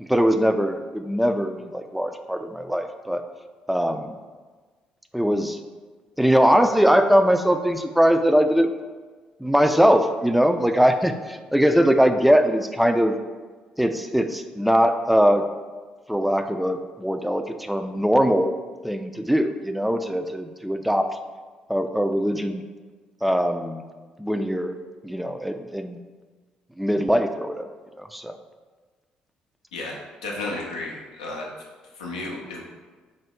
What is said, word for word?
but it was never, it never been like large part of my life. But um, it was, and you know, honestly, I found myself being surprised that I did it myself. You know, like I, like I said, like I get that it's kind of, it's it's not, uh, for lack of a more delicate term, normal thing to do. You know, to to to adopt a, a religion um, when you're, you know, in, in midlife or whatever. You know, so. Yeah, definitely agree. Uh, for me, it,